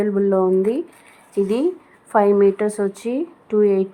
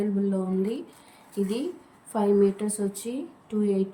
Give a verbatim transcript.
అవైలబుల్లో ఉంది. ఇది ఫైవ్ మీటర్స్ వచ్చి టూ ఎయిటీ